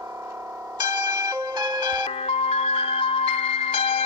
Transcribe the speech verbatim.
(no speech)